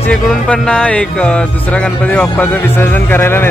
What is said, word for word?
इकडून पण ना एक दुसरा गणपती बाप्पाचं विसर्जन करायला